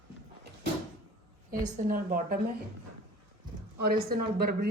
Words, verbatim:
ਇਸ ਦੇ ਨਾਲ ਬਾਟਮ ਹੈ ਔਰ ਇਸ ਦੇ ਨਾਲ ਬਰਬਰੀ